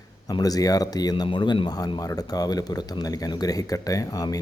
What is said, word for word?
നമ്മൾ സിയാറത്ത് ചെയ്യുന്ന മുഴുവൻ മഹാന്മാരുടെ കാവൽ പൊരുത്തം നൽകി അനുഗ്രഹിക്കട്ടെ. ആമീൻ.